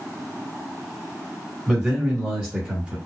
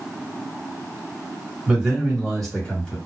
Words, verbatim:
But therein lies the comfort.